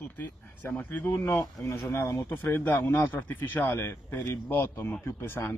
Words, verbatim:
Tutti, siamo al Clitunno, è una giornata molto fredda, un altro artificiale per il bottom più pesante.